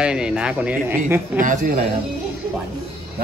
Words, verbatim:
นี่น้าคนนี้เนี่ยน้าชื่ออะไรครับขวัญ